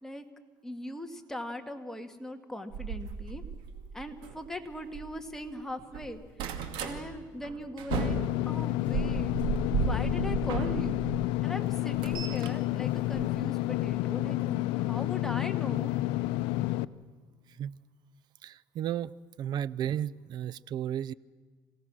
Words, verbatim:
Like, you start a voice note confidently and forget what you were saying halfway, and then you go like, oh wait, why did I call you? And I'm sitting here like a confused potato, like, how would I know? You know, my brain uh, storage